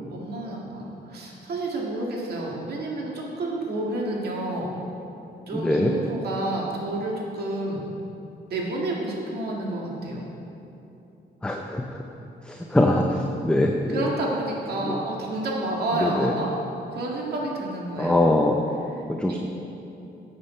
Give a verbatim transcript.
엄마 사실 잘 모르겠어요. 왜냐면 쪼끔 보면은요. 좀 네. 부모가 저를 쪼끔 내보내고 싶어 하는 것 같아요. 아 네. 그렇다 보니까 '어 당장 나가야 네네. 하나?' 그런 생각이 드는 거예요. 어 그 좀 이